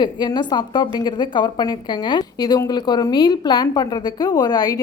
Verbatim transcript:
என்ன சாப்பிட்டோம் அப்படிங்கிறது கவர் பண்ணியிருக்கேங்க. இது உங்களுக்கு ஒரு மீல் பிளான் பண்ணுறதுக்கு ஒரு ஐடியா